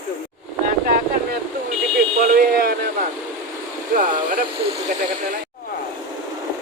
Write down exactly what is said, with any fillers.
Kakak itu di bawah ya, nama. Gak ada puluh kata-kata lain.